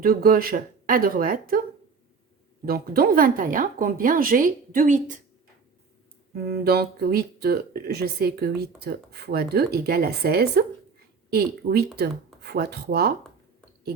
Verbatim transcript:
de gauche à droite. Donc, dans vingt et un, combien j'ai de huit? Donc, huit, je sais que huit fois deux égale à seize. Et huit fois trois